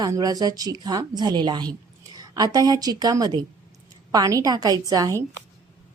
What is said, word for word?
तांदूळाचा चिक हा झालेला आहे. आता ह्या चिकामध्ये पाणी टाकायचं आहे.